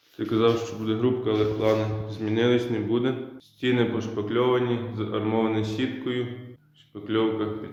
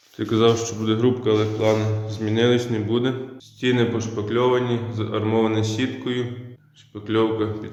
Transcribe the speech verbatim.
Ти казав, що буде грубка, але плани змінились, не буде. Стіни пошпакльовані, заармовані сіткою. Шпакльовка під